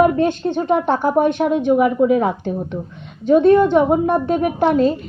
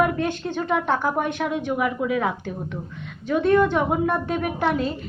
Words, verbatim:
আর বেশ কিছুটা টাকা পয়সারও জোগাড় করে রাখতে হতো। যদিও জগন্নাথ দেবের টানে